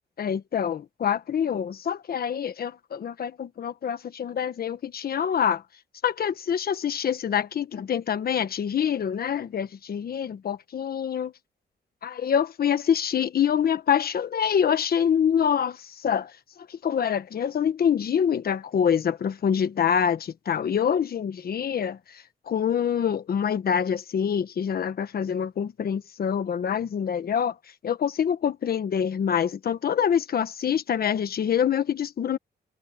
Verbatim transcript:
É, então, quatro e um. Só que aí eu- meu pai comprou pra assistir um desenho que tinha lá. Só que eu disse, deixa eu assistir esse daqui, que tem também a Chihiro, né? Viagem de Chihiro, um pouquinho. Aí eu fui assistir e eu me apaixonei. Eu achei, nossa! Só que como eu era criança, eu não entendi muita coisa, a profundidade e tal. E hoje em dia, com uma idade assim, que já dá para fazer uma compreensão, uma análise melhor, eu consigo compreender mais. Então, toda vez que eu assisto a Viagem de Chihiro, eu meio que descubro.